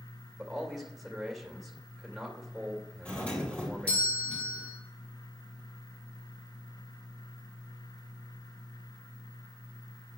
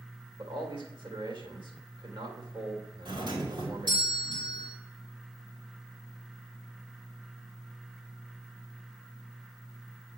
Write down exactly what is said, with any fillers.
But all these considerations could not withhold their non-conforming